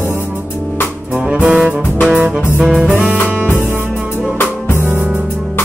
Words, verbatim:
(no speech)